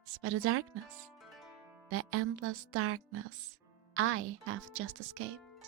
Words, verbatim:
by the darkness, the endless darkness I have just escaped.